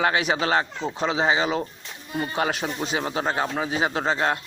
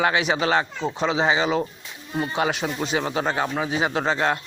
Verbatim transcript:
লাগাইছে এত লাখ খরচ হয়ে গেল, কালেকশন করছে এত টাকা, আপনার দিন এত টাকা।